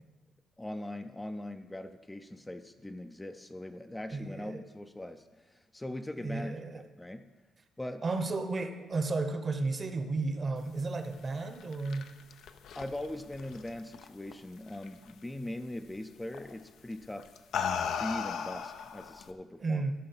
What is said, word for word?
online online gratification sites didn't exist, so they went, actually went out and socialized. So we took advantage yeah. of that, right? But um, so wait, uh, sorry, quick question. You say we, um, is it like a band or? I've always been in the band situation. Um, being mainly a bass player, it's pretty tough uh, being a busk as a solo performer. Mm.